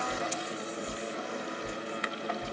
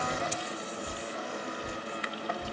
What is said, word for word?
(no speech)